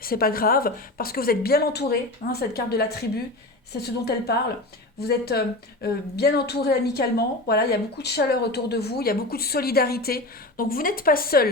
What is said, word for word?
c'est pas grave, parce que vous êtes bien entouré, hein, cette carte de la tribu, c'est ce dont elle parle. Vous êtes euh, euh, bien entouré amicalement, voilà, il y a beaucoup de chaleur autour de vous, il y a beaucoup de solidarité. Donc vous n'êtes pas seul